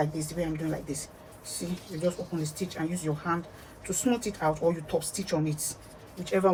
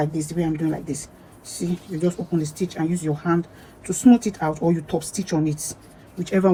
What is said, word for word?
like this, the way I'm doing like this. See, you just open the stitch and use your hand to smooth it out, or you top stitch on it, whichever